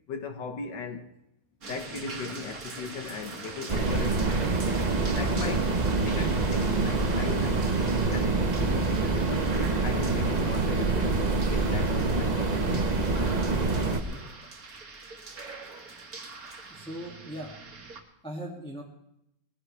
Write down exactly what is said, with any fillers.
with a hobby and that skill is getting appreciation and getting acknowledged. That's why I don't have to say that I don't think it's not very good. That is my So yeah, I have you know